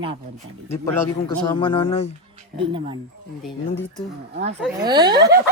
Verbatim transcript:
Napunta dito. Di palagi kong kasama, nanay. Hindi naman. Hindi naman. Nandito.